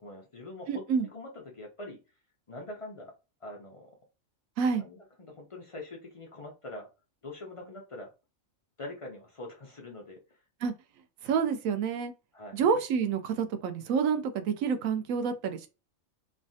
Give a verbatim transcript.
思います。自分もほんとにうんうん。困った時やっぱり、なんだかんだ、あの、はい。なんだかんだほんとに最終的に困ったら、どうしようもなくなったら、誰かには相談するので。あ、そうですよね。はい。上司の方とかに相談とかできる環境だったりし